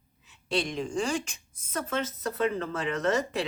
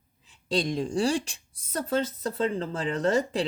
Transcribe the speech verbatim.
elli üç sıfır sıfır numaralı telefon